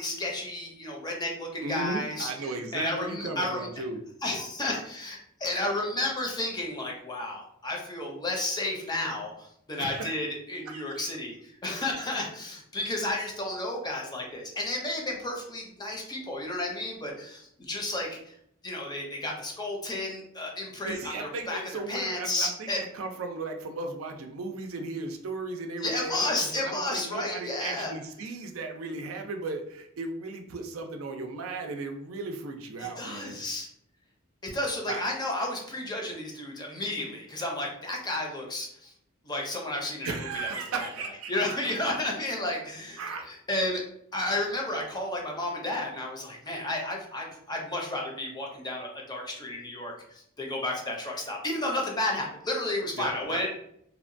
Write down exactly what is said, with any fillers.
sketchy, you know, redneck looking Mm-hmm. guys. I know And I, exactly where you rem- coming I, from too. rem- and I remember thinking, like, wow, I feel less safe now than I did in New York City. Because I just don't know guys like this. And they may have been perfectly nice people, you know what I mean? But just like, you know, they, they got the skull tin uh, You imprint on see, I the think back that of so their what I, I pants. think And, that come from like from us watching movies and hearing stories and yeah, it everything else. must, it I don't think must, right? nobody Yeah. actually sees that really happen, but it really puts something on your mind and it really freaks you It out, man. does. It does. So, like, I, I know I was prejudging these dudes immediately because I'm like, that guy looks like someone I've seen in a movie that was that guy. You know, you know what I mean? Like, and I remember I called like my mom and dad, and I was like, man, I, I'd, I'd, I'd much rather be walking down a, a dark street in New York than go back to that truck stop, even though nothing bad happened. Literally, it was fine. yeah, I yeah. went,